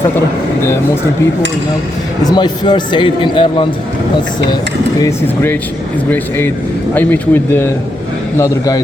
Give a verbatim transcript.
The Muslim people, you know, it's my first Eid in Ireland. That's uh, it's great, it's great Eid. I meet with uh, another guy.